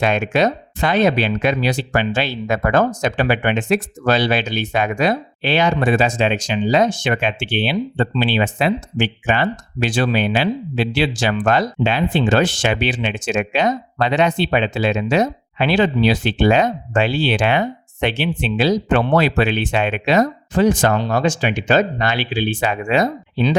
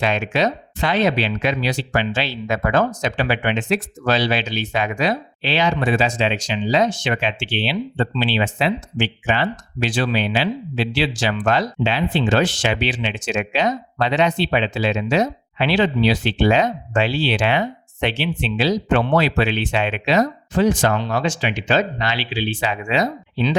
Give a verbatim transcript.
இருக்கு. சாய் அபியன்கர் மியூசிக் பண்ற இந்த படம் September twenty sixth world wide release ஆகுது. ஏ ஆர் முருகதாஸ் டைரக்ஷன்ல சிவகார்த்திகேயன், ருக்மிணி வசந்த், விக்ராந்த், பிஜு மேனன், வித்யுத் ஜம்வால், டான்சிங் ரோஸ், ஷபீர் நடிச்சிருக்க மதராசி படத்துல இருந்து அனிருத் மியூசிக்ல பலியேற செகண்ட் சிங்கிள் ப்ரொமோ இப்போ ரிலீஸ் ஆயிருக்கு. Full song August twenty third நாளைக்கு ரிலீஸ் ஆகுது. இந்த